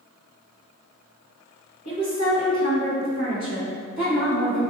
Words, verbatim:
It was so encumbered with furniture that not more than